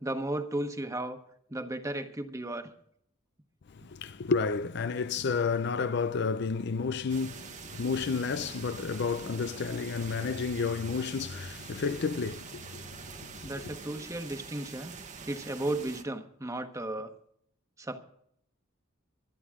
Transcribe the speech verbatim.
The more tools you have, the better equipped you are. Right, and it's uh, not about uh, being emotion emotionless, but about understanding and managing your emotions effectively. That's a crucial distinction. It's about wisdom, not uh, sup-